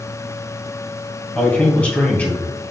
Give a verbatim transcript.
I came a stranger.